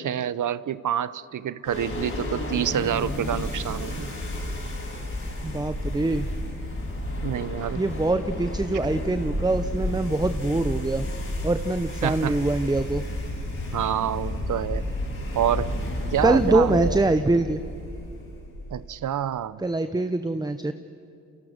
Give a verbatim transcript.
छह हजार की पांच टिकट खरीद ली तो तो तीस हजार रुपए का नुकसान। बाप रे। नहीं यार, ये वॉर के पीछे जो आईपीएल रुका उसमें मैं बहुत बोर हो गया और इतना नुकसान भी हुआ इंडिया को। हाँ वो तो है। और क्या कल दो मैच है आईपीएल के। अच्छा, कल आईपीएल के दो मैच है।